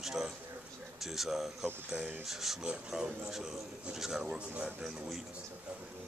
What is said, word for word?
Stuff. Just uh, a couple things slipped probably, so we just got to work on that during the week.